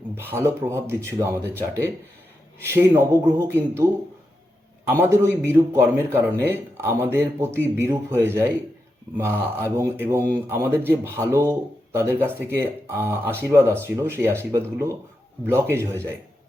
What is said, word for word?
ভালো প্রভাব দিচ্ছিল আমাদের চার্টে, সেই নবগ্রহ কিন্তু আমাদের ওই বিরূপ কর্মের কারণে আমাদের প্রতি বিরূপ হয়ে যায় এবং এবং আমাদের যে ভালো তাদের কাছ থেকে আশীর্বাদ আসছিল সেই আশীর্বাদগুলো ব্লকেজ হয়ে যায়।